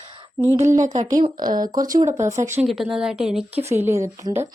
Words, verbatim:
നീഡിലിനെക്കാട്ടിയും കുറച്ചും കൂടെ പെർഫെക്ഷൻ കിട്ടുന്നതായിട്ട് എനിക്ക് ഫീൽ ചെയ്തിട്ടുണ്ട്.